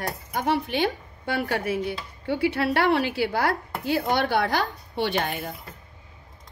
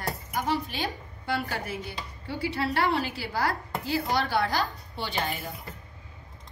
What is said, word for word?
अब हम फ्लेम बंद कर देंगे क्योंकि ठंडा होने के बाद ये और गाढ़ा हो जाएगा।